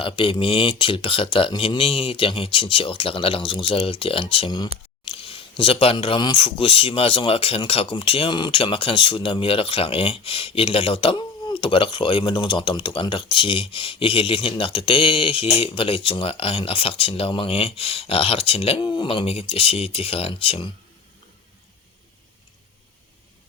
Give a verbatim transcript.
ape mi thil pekhata nini tiang hi chinchi otlakan alang zungzal ti anchim Japan ram Fukushima zonga khen khakum thiam thiam akhan tsunami rak khlang e in la lautam tukarak roi manung jong tam tuk an rak thi i hilin hin nak te hi valai chunga an afak chin law mang e har chin leng mang mi ti si ti khan chim